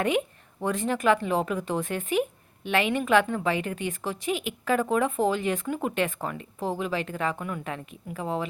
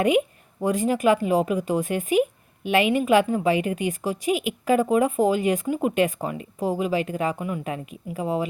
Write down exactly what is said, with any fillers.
మరి ఒరిజినల్ క్లాత్ని లోపలికి తోసేసి లైనింగ్ క్లాత్ని బయటకు తీసుకొచ్చి ఇక్కడ కూడా ఫోల్డ్ చేసుకుని కుట్టేసుకోండి, పోగులు బయటకు రాకుండా ఉండటానికి. ఇంకా ఓవర్